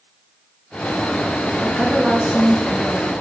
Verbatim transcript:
Everlasting